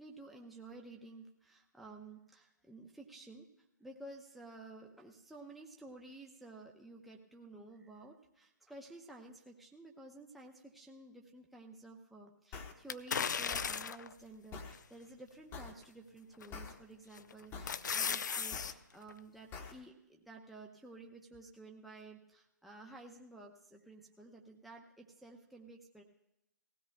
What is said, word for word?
really do enjoy reading um, n- fiction because uh, so many stories uh, you get to know about, especially science fiction. Because in science fiction, different kinds of uh, theories were analyzed, and uh, there is a different touch to different theories. For example, I would say um, that e- that uh, theory which was given by uh, Heisenberg's principle, that that itself can be experimented